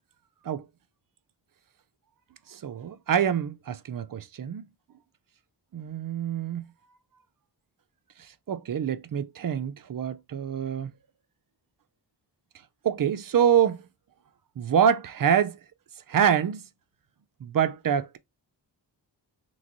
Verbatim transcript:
Oh, so I am asking a question. Mm, okay, let me think. What? Uh, okay, so what has hands but uh,